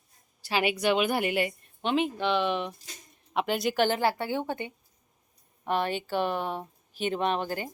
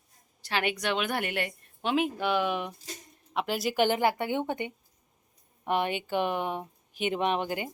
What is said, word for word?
छान एक जवळ झालेलं आहे. मम्मी आपल्याला जे कलर लागतात घेऊ का ते एक हिरवा वगैरे.